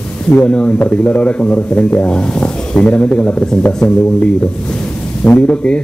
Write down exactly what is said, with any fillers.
Y bueno, en particular ahora con lo referente a, a primeramente con la presentación de un libro. Un libro que es